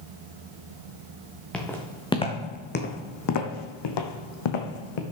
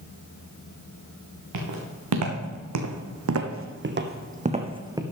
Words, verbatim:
(no speech)